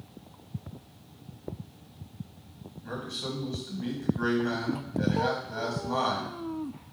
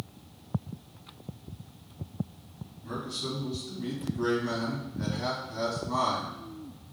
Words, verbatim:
Murchison was to meet the gray man at half past nine.